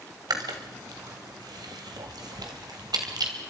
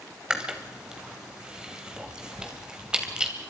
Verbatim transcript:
(no speech)